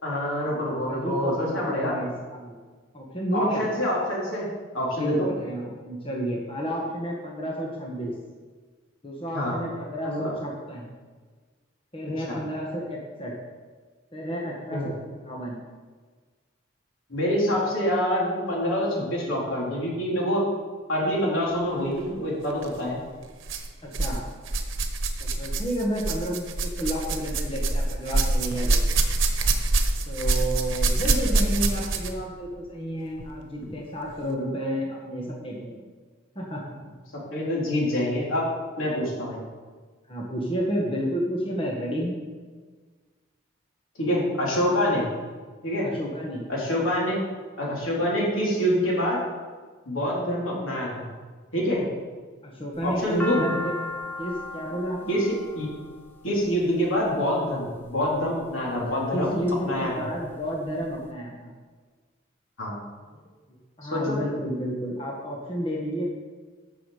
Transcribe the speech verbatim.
अ, रुको रुको मेरे को तो सोचना पड़ेगा। ऑप्शन दूं क्या? ऑप्शन से ऑप्शन से ऑप्शन दे दो। ठीक है, चलिए, पहला ऑप्शन है पंद्रह सौ छब्बीस, दूसरा ऑप्शन है हाँ। दूसरा। पंद्रह सौ छप्पन, फिर है अच्छा। पंद्रह सौ इकसठ, फिर है हम्म अठारह सौ अंठावन। मेरे हिसाब से यार पंद्रह सौ छब्बीस लॉक कर दो, क्योंकि मेरे को अरबी पंद्रह सौ में हुई थी, वो इतना तो पता है। अच्छा, तो फिर ठीक है, मैं पंद्रह सौ लॉक कर देते हैं, देखते हैं आपका जवाब सही है। तो बिल्कुल सही है, आपका जवाब बिल्कुल सही है। आप जीतते हैं सात करोड़ रुपए अपने सपने के। सपने तो जीत जाएंगे। अब मैं पूछता हूँ। हाँ पूछिए, फिर बिल्कुल पूछिए, मैं रेडी हूँ। ठीक है। अशोका ने ठीक है अशोका ने अशोका ने अशोका ने किस युद्ध के बाद बौद्ध धर्म अपनाया था? ठीक है। अशोका ने ऑप्शन किस दो। धर्म के, किस, क्या बोला आपने? किस किस युद्ध के बाद बौद्ध धर्म बौद्ध धर्म अपनाया था बौद्ध किस धर्म युद्ध के अपनाया था? बाद बौद्ध धर्म अपनाया था? हाँ। हाँ सोचो। बिल्कुल बिल्कुल, आप ऑप्शन दे दीजिए।